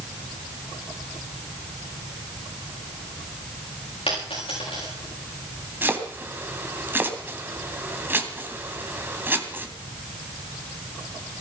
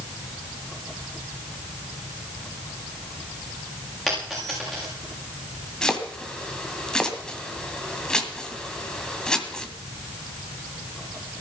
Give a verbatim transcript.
(no speech)